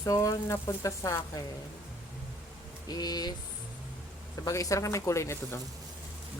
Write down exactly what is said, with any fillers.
So, napunta sa akin is, sabagay, isa lang kami kulay nito doon.